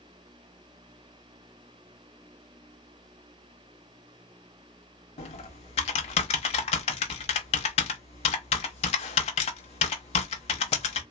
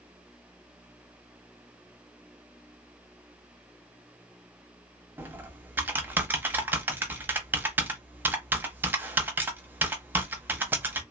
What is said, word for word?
(no speech)